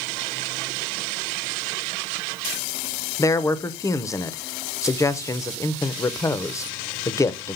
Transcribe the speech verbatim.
There were perfumes in it, suggestions of infinite repose, the gift of